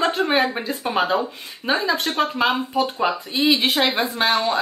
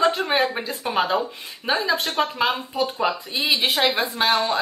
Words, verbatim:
Zobaczymy, jak będzie z pomadą. No i na przykład mam podkład i dzisiaj wezmę